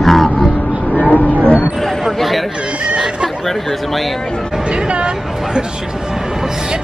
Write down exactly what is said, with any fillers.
Predators. The Predators in Miami. Judah.